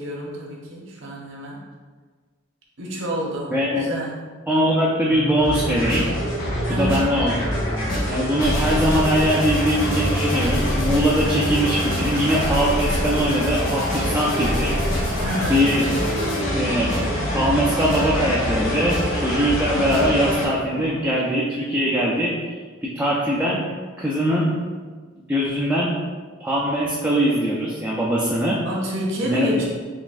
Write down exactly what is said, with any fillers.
Diyorum tabii ki. Şu an hemen. üç oldu. Ve güzel. Son olarak da bir bonus vereyim. Bu da bende oldu. Yani bunu her zaman her yerde izleyebileceğini düşünüyorum. Muğla'da çekilmiş bir film. Yine Paul Mescal'da Afganistan filmi. Bir e, Paul Mescal baba karakterinde çocuğuyla beraber yaz tatilinde geldi, Türkiye'ye geldi. Bir tatilden kızının gözünden Paul Mescal'ı izliyoruz, yani babasını. Aa, Türkiye'de geçiyor.